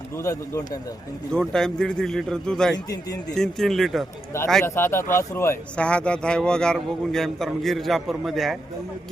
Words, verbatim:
दूध आहे दोन टाइम दोन टाइम दीड दीड लिटर दूध आहे. तीन तीन तीन तीन लिटर. काय सात आठ वासरू आहे. सहा दात आहे. वगार बघून घ्या मित्रांनो, गिर जापर मध्ये आहे.